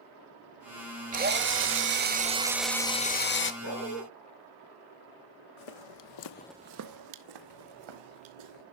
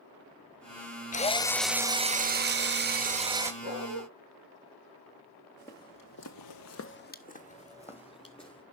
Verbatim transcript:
(no speech)